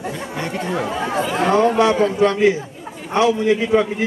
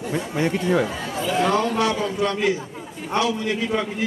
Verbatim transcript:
Mwenyekiti wewe, naomba hapa mtuambie au mwenyekiti wa kijiji